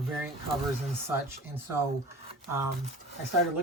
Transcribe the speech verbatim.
variant covers and such. And so um, I started looking